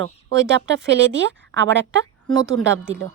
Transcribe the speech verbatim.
ওই ডাবটা ফেলে দিয়ে আবার একটা নতুন ডাব দিল।